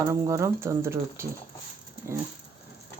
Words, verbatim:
গরম গরম তন্দুর রুটি।